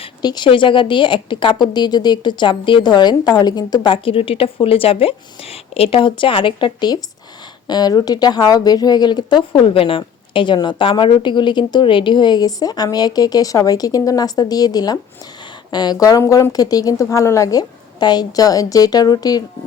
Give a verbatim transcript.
ঠিক সেই জায়গা দিয়ে একটি কাপড় দিয়ে যদি একটু চাপ দিয়ে ধরেন তাহলে কিন্তু বাকি রুটিটা ফুলে যাবে। এটা হচ্ছে আরেকটা টিপস, রুটিটা হাওয়া বের হয়ে গেলে কিন্তু ফুলবে না, এই জন্য। তো আমার রুটিগুলি কিন্তু রেডি হয়ে গেছে, আমি একে একে সবাইকে কিন্তু নাস্তা দিয়ে দিলাম। গরম গরম খেতেই কিন্তু ভালো লাগে, তাই যেটা রুটি